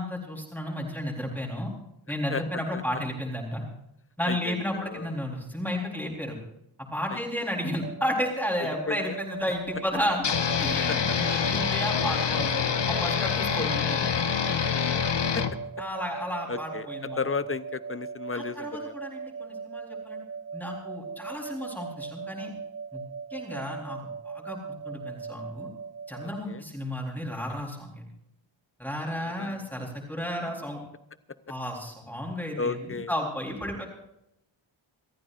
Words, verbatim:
అంతా చూస్తున్నాను మధ్యలో నిద్రపోయాను. నేను నిద్రపోయినప్పుడు పాట ఎళ్ళిపోయిందంట. నన్ను లేపినప్పటికి నన్ను సినిమా అయిపోయాక లేపారు. ఆ పాటేది అని అడిగాను. అడిగితే అది ఎప్పుడో ఎళ్ళిపోయింది దా ఇంటికి పదా అన్నారు. ఎళ్ళిపోయింది ఆ పాట కోసం. ఆ ఫస్ట్ హాఫ్ చూసి పడుకున్నాను. అలా అలా ఆ పాట ఓకే. ఆ పోయిందన్నమాట. తర్వాత ఇంకా కొన్ని ఆ సినిమాలు తర్వాత జూసుంటారు గదా! కూడానండి కొన్ని సినిమాలు చెప్పాలంటే నాకు చాలా సినిమా సాంగ్స్ ఇష్టం. కానీ ముఖ్యంగా నాకు బాగా గుర్తుండిపోయిన సాంగు ఓకే. 'చంద్రముఖి' సినిమాలోని 'రారా' సాంగ్ ఇది. 'రారా సరసకు రారా' సాంగ్. ఆ సాంగ్ అయితే ఓకే. ఎంత భయపడిపోయా